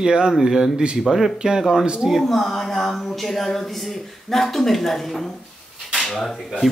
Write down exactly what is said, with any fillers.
E anticipa c'è piano con sti. Ma na mucera lo disi, na tu me la limo.